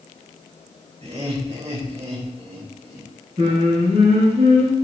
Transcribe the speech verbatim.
Mm-hmm.